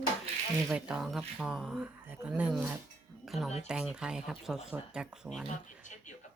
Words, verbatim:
มีใบตองครับพอแล้วก็นึ่งครับขนมแตงไทยครับสดๆจากสวน